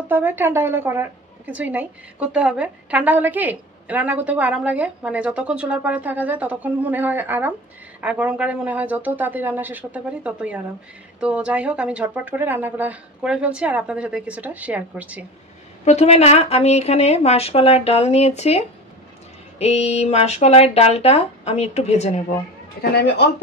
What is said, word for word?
করতে হবে, ঠান্ডা হলে করার কিছুই নাই, করতে হবে। ঠান্ডা হলে কি রান্না করতে খুব আরাম লাগে, মানে যতক্ষণ চুলার পাড়ে থাকা যায় ততক্ষণ মনে হয় আরাম, আর গরমকালে মনে হয় যত তাড়াতাড়ি রান্না শেষ করতে পারি ততই আরাম। তো যাই হোক, আমি ঝটপট করে রান্নাগুলো করে ফেলছি আর আপনাদের সাথে কিছুটা শেয়ার করছি। প্রথমে না আমি এখানে মাসকলাইয়ের ডাল নিয়েছি, এই মাসকলাইয়ের ডালটা আমি একটু ভেজে নেব। এখানে আমি অল্প